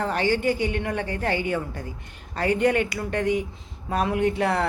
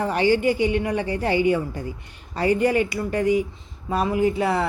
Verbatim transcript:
అయోధ్యకి వెళ్ళిన వాళ్ళకైతే ఐడియా ఉంటుంది. అయోధ్యలో ఎట్లుంటుంది, మామూలుగా ఇట్లా